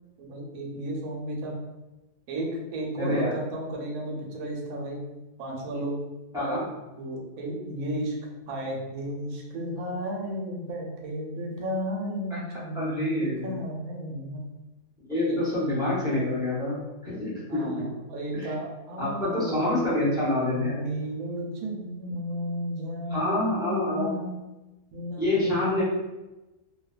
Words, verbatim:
तो भाई एक ये सॉन्ग भी था। एक एक और अरे यार। बताता हूँ, करीना में पिक्चराइज था भाई। पांच वालों। हाँ हाँ। तो ए, ये इश्क हाय, ये इश्क हाय, बैठे बिठाए अच्छा अरे, तुमको दिखाए ना। और ये तो एक, सब दिमाग से निकल गया था। हाँ और एक था, आपको तो आओ सॉन्ग्स का भी अच्छा नॉलेज है। नीलो चुम्मा हाँ हाँ हाँ। जाना ना। ये शाम ने